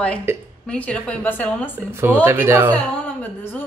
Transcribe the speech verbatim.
Ué, mentira, foi em Barcelona sim. Foi Montevidéu. Em Barcelona, meu Deus.